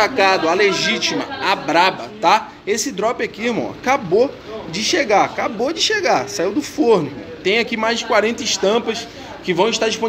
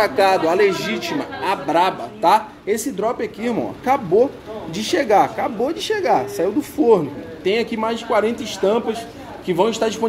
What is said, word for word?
Atacado, a legítima, a braba, tá? Esse drop aqui, irmão, acabou de chegar, acabou de chegar, saiu do forno, irmão. Tem aqui mais de quarenta estampas que vão estar disponíveis.